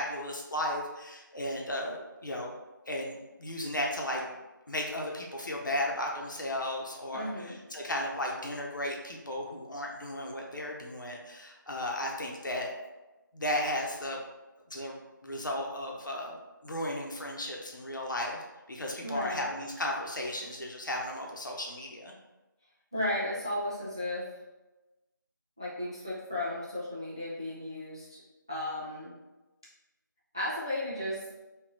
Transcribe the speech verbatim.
It was live, and uh, you know, and using that to like make other people feel bad about themselves, or mm-hmm. to kind of like denigrate people who aren't doing what they're doing. Uh, I think that that has the the result of uh, ruining friendships in real life, because people right. aren't having these conversations; they're just having them over social media. Right. It's almost as if like we've flipped from social media being used um, as a way to just